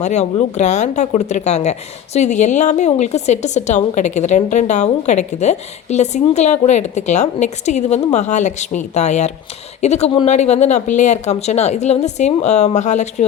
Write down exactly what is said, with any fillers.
மாதிரி அவ்வளோ கிராண்டாக கொடுத்துருக்காங்க. ஸோ இது எல்லாமே உங்களுக்கு செட்டு செட்டாகவும் கிடைக்கிது, ரெண்டு ரெண்டாகவும் கிடைக்குது, இல்லை சிங்கிளாக கூட எடுத்துக்கலாம். நெக்ஸ்ட்டு இது வந்து மகாலட்சுமி தாயார். இதுக்கு முன்னாடி வந்து நான் பிள்ளையார் காமிச்சேன்னா இதில் வந்து சேம் மகாலட்சுமி